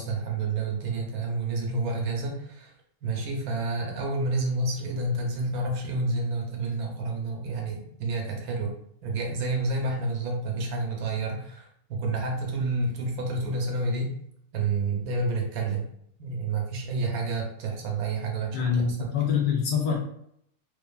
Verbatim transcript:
الحمد لله والدنيا تمام، ونزل هو اجازه. ماشي، فاول ما نزل مصر ايه ده انت نزلت معرفش ايه، ونزلنا واتقابلنا وخرجنا، يعني الدنيا كانت حلوه، رجع زي زي ما احنا بالظبط، مفيش حاجه متغيره. وكنا حتى طول طول فتره اولى ثانوي دي كان دايما بنتكلم، يعني ما فيش اي حاجه بتحصل، اي حاجه وحشه يعني بتحصل. فترة السفر